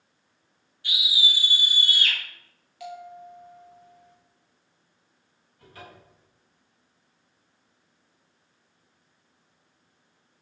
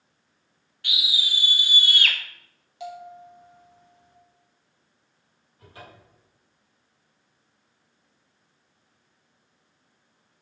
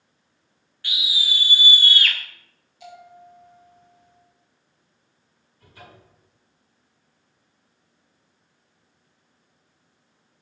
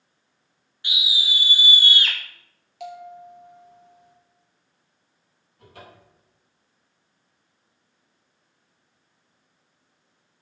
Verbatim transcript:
(no speech)